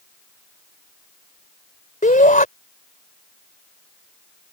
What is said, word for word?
What?